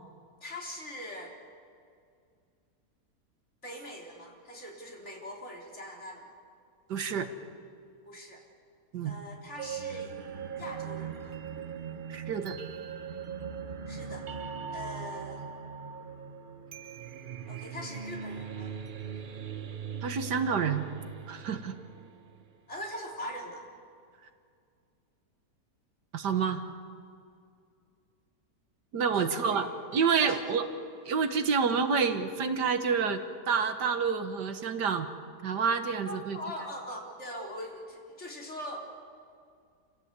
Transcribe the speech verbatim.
他是北美的吗？他是就是美国或者是加拿大的吗？不是。不是。嗯、呃，他是亚洲人吗？是的。是的。呃 ，OK， 他是日本人吗？他是香港人。啊，那他是华人吗？好吗？那我错了，因为我因为之前我们会分开，就是大大陆和香港、台湾这样子会分开。哦哦哦，对，我就是说，